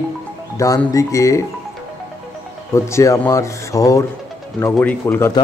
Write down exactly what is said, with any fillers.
ডান দিকে হচ্ছে আমার শহর নগরী কলকাতা।